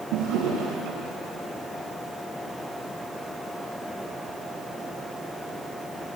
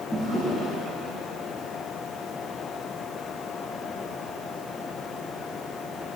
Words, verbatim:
(no speech)